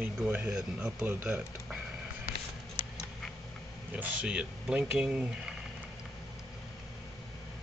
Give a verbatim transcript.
Let me go ahead and upload that. You'll see it blinking.